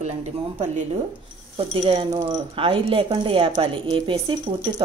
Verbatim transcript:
అండి మోంపల్లీలు కొద్దిగా ఆయిల్ లేకుండా వేపాలి, వేపేసి పూర్తి